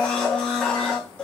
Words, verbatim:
(no speech)